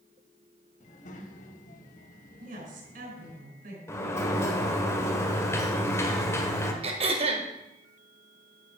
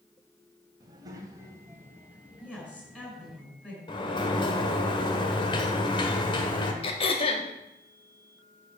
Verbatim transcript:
Yes, everything.